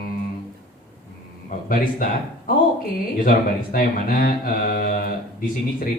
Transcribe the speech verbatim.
barista. Oh, oke. Okay. Dia seorang barista yang mana uh, di sini cerita